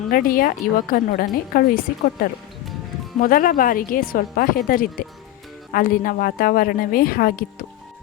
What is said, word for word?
ಅಂಗಡಿಯ ಯುವಕನೊಡನೆ ಕಳುಹಿಸಿಕೊಟ್ಟರು. ಮೊದಲ ಬಾರಿಗೆ ಸ್ವಲ್ಪ ಹೆದರಿದ್ದೆ. ಅಲ್ಲಿನ ವಾತಾವರಣವೇ ಹಾಗಿತ್ತು.